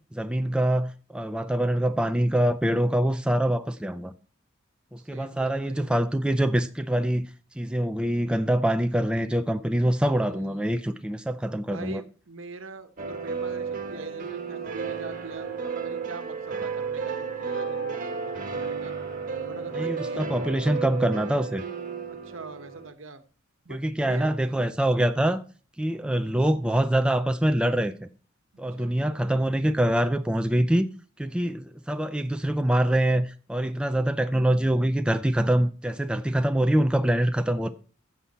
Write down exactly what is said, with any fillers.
जमीन का, अ, वातावरण का, पानी का, पेड़ों का, वो सारा वापस ले आऊंगा। उसके बाद सारा ये जो फालतू के जो बिस्किट वाली चीजें हो गई, गंदा पानी कर रहे हैं जो कंपनी, वो सब उड़ा दूंगा मैं एक चुटकी में, सब खत्म कर भाई दूंगा। मेरा, अगर मेरे पास ऐसी रियलाइजेशन है तो मैंने क्या किया, मतलब पता नहीं क्या मकसद था करने का, जिंदगी में ऐसा जो मतलब करने का। बट अगर भाई नहीं, उसका ये, पॉपुलेशन कम करना था उसे। अच्छा वैसा था क्या? क्योंकि बट क्या है ना, मेरा, देखो ऐसा हो गया था कि अ, लोग बहुत ज्यादा आपस में लड़ रहे थे और अच्छा दुनिया खत्म होने के कगार पे पहुंच गई थी। क्योंकि सब एक दूसरे को मार रहे हैं और इतना ज्यादा टेक्नोलॉजी हो गई कि धरती खत्म, जैसे धरती खत्म हो रही है उनका प्लेनेट खत्म हो